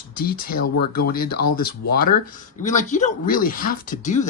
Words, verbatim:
detail work going into all this water. I mean, like, you don't really have to do